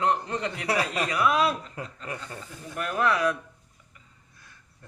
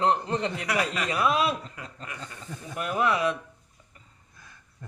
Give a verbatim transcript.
เนาะมันก็กินได้อีหยังไปว่า